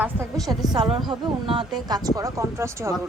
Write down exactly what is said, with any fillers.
কাজ থাকবে, সাথে সালোয়ার হবে, ওনাতে কাজ করা, কন্ট্রাস্টে হবে।